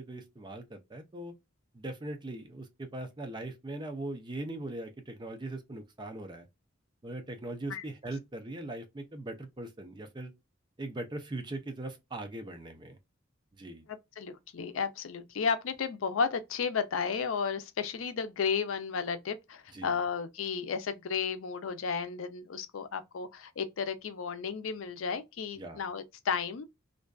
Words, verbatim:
पे इस्तेमाल करता है तो डेफ़िनेटली उसके पास ना लाइफ़ में ना वो ये नहीं बोलेगा कि टेक्नोलॉजी से उसको नुकसान हो रहा है। मगर टेक्नोलॉजी उसकी हेल्प कर रही है लाइफ़ में एक बेटर पर्सन या फिर एक बेटर फ्यूचर की तरफ आगे बढ़ने में। जी। एब्सोल्युटली, एब्सोल्युटली, आपने टिप बहुत अच्छे बताए, और स्पेशली द ग्रे वन वाला टिप, जी। कि ऐसा ग्रे मोड हो जाए एंड देन उसको आपको एक तरह की वार्निंग भी मिल जाए कि या नाउ इट्स टाइम